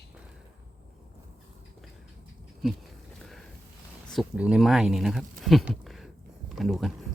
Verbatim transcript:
นี่สุกอยู่ในไม้นี่นะครับ มาดูกัน